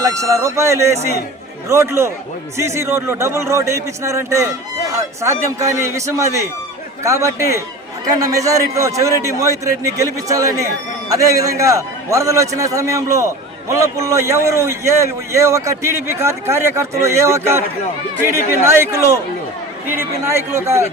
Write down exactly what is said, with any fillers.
లక్షల రూపాయలు వేసి రోడ్లు సీసీ రోడ్లు డబుల్ రోడ్ వేయించినారంటే సాధ్యం కాని విషయం అది. కాబట్టి అఖండ మెజారిటీతో చెవిరెడ్డి మోహిత్ రెడ్డిని గెలిపించాలని, అదే విధంగా వరదలు వచ్చిన సమయంలో ముల్లపుల్లో ఎవరు ఏ ఏ ఒక్క టీడీపీ కార్యకర్తలు ఏ ఒక్క టీడీపీ నాయకులు టీడీపీ నాయకులు